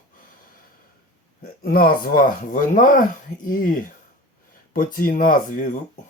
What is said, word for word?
назва вина, і по цій назві